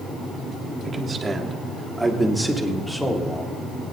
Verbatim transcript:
I can stand. I've been sitting so long.